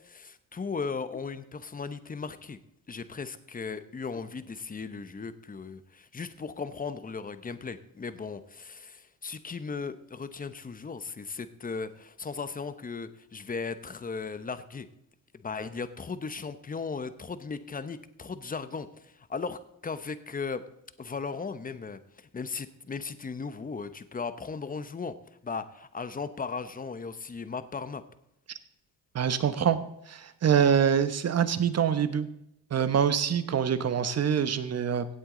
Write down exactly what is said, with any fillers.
Tous euh, ont une personnalité marquée. J'ai presque euh, eu envie d'essayer le jeu puis, euh, juste pour comprendre leur gameplay. Mais bon, ce qui me retient toujours, c'est cette euh, sensation que je vais être euh, largué. Bah, il y a trop de champions, euh, trop de mécaniques, trop de jargon. Alors qu'avec euh, Valorant, même, euh, même si, même si tu es nouveau, euh, tu peux apprendre en jouant. Bah, agent par agent et aussi map par map. Ah, je comprends. Euh, c'est intimidant au début. Euh, moi aussi, quand j'ai commencé, je n'ai euh,